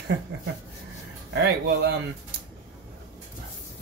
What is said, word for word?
All right, well, um,